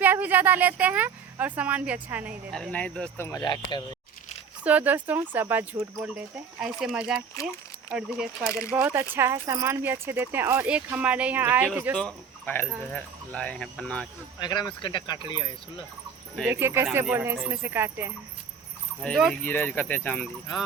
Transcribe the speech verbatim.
रुपया भी ज़्यादा लेते हैं और सामान भी अच्छा नहीं देते। अरे नहीं दोस्तों मजाक कर रहे। सो दोस्तों सब बात झूठ बोल रहे थे, ऐसे मजाक किए। और देखिए फाजल बहुत अच्छा है, सामान भी अच्छे देते हैं। और एक हमारे यहाँ आए थे जो पायल जो है लाए हैं बना के, अगर में से काट लिया है, सुन लो देखिए कैसे बोल रहे हैं, इसमें से काटे हैं दो गिरज कते चांदी।